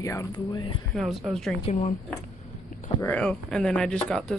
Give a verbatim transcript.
out of the way. And I was I was drinking one. Cover it. Oh, and then I just got this